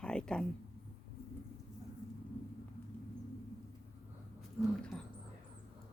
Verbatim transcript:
คล้ายกันนี่ค่ะ